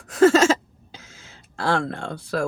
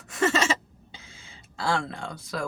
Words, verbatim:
I don't know. So